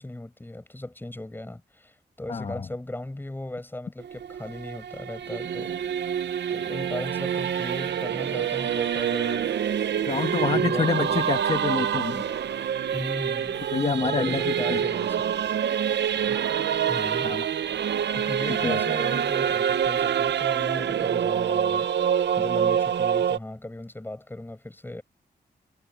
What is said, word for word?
नहीं होती है, अब तो सब चेंज हो गया ना। तो इसी कारण से हाँ अब ग्राउंड भी वो वैसा मतलब कि अब खाली नहीं होता रहता है, तो तो वही कारण से अपन क्रिएट करना चाहते हैं मतलब अगर ग्राउंड तो वहाँ के छोटे बच्चे कैप्चर कर लेते हैं हम्म कि भैया हमारे अंडर की डाल दो वैसे। हाँ हाँ यही ठीक है। क्लास में यही तो कर कर सकते हैं। तो अभी अगर वो जब मैं मिल सकेंगे तो हाँ कभी उनसे बात करूँगा फिर से।